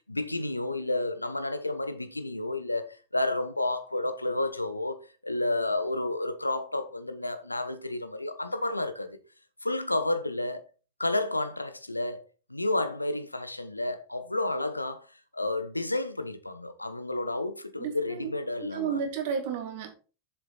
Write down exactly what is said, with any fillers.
பிகினியோ, இல்ல நம்ம நெனைக்கிற மாரி பிகினியோ, இல்ல வேற ரொம்ப ஆக்வர்டா க்ளெவர்ஜோவோ, இல்ல ஒரு ஒரு கிராப் டாப் வந்து நே நாவல் தெரியிற மாரியோ, அந்த மாரிலாம் இருக்காது. ஃபுல் கவர்டுல, கலர் கான்ட்ராஸ்ட்ல, நியூ அட்மைரிங் ஃபேஷன்ல அவ்ளோ அழகா அ டிசைன் பண்ணியிருப்பாங்க. அவங்களோட அவுட்ஃபிட் வந்து ரெடிமேடா டிஃபரெண்ட்டா இல்லாம வந்துட்டு ட்ரை பண்ணுவாங்க.